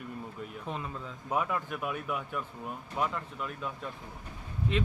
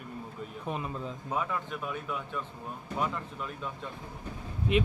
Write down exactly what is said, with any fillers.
ਜੀ ਮੋਗਾ ਹੀ ਆ। Phone number ਦਾ ਬਾਹਠ ਅੱਠ ਚੁਤਾਲੀ ਦਸ ਚਾਰ ਸੋਲਾਂ ਬਾਹਠ ਅੱਠ ਚੁਤਾਲੀ ਦਸ ਚਾਰ ਸੋਲਾਂ।